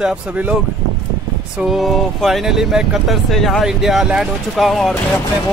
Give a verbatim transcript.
आप सभी लोग। सो फाइनली मैं कतर से यहाँ इंडिया लैंड हो चुका हूँ और मैं अपने